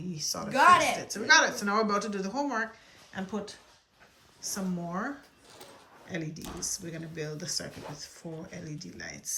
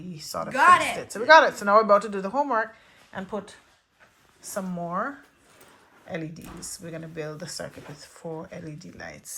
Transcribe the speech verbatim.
We sort of got fixed it. it. So we got it. So now we're about to do the homework and put some more L E Ds. We're going to build the circuit with four L E D lights.